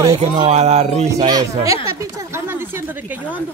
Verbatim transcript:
Creo que no va a dar risa eso. Estas pichas andan diciendo de que yo ando